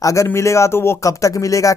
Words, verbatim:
अगर मिलेगा तो वो कब तक मिलेगा,